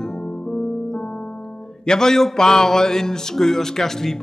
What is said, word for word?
Jeg var jo bare en skør skærslib